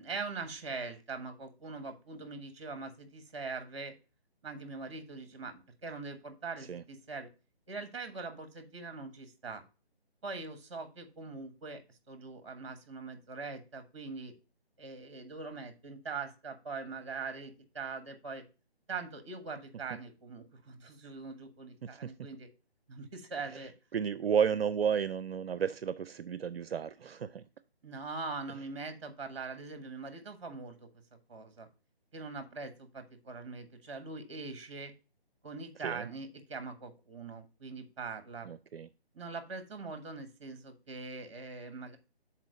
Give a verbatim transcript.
È una scelta, ma qualcuno m appunto mi diceva: "Ma se ti serve" ma anche mio marito dice: "Ma perché non devi portare se Sì. ti serve?" In realtà in quella borsettina non ci sta. Poi io so che comunque sto giù al massimo una mezz'oretta, quindi, ehm, dove lo metto? In tasca, poi magari ti cade, poi tanto io guardo i cani comunque quando sono giù con i cani, quindi non mi serve Quindi vuoi o non vuoi non non avresti la possibilità di usarlo, ecco. No, non mi metto a parlare. Ad esempio mio marito fa molto questa cosa, che non apprezzo particolarmente, cioè lui esce con i Sì. cani e chiama qualcuno, quindi parla. Okay. Non l'apprezzo molto nel senso che, ehm, maga